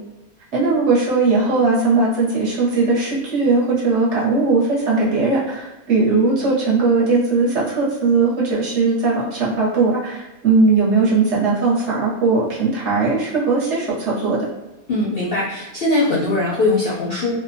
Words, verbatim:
哎，那如果说以后啊，想把自己收集的诗句或者感悟分享给别人，比如做成个电子小册子，或者是在网上发布啊，嗯，有没有什么简单方法儿或平台适合新手操作的？嗯，明白。现在有很多人啊会用小红书